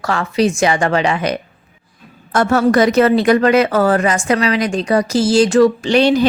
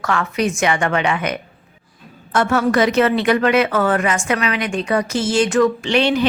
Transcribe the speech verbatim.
काफ़ी ज़्यादा बड़ा है। अब हम घर की ओर निकल पड़े और रास्ते में मैंने देखा कि ये जो प्लेन है